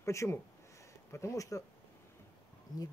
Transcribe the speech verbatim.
Почему? Потому что не